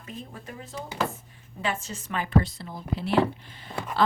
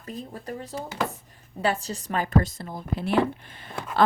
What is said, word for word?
happy with the results. That's just my personal opinion.